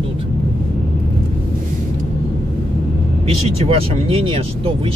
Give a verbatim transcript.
Пишите ваше мнение, что вы